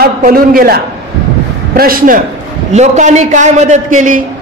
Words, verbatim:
पळून गेला. प्रश्न, लोकांनी काय मदत केली?